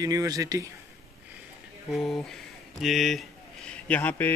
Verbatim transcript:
University. वो ये यहाँ पे